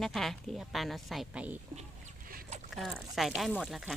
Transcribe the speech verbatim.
นะคะที่อาปานเอาใส่ไปอีกก็ใส่ได้หมดแล้วค่ะ